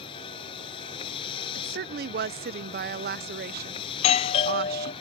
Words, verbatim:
It certainly was sitting by a laceration. Ah, she